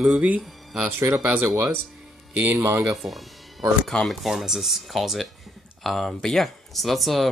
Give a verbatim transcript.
movie, uh, straight up as it was, in manga form, or comic form as this calls it. Um, but yeah, so that's a